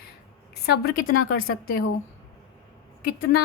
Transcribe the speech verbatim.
सब्र कितना कर सकते हो, कितना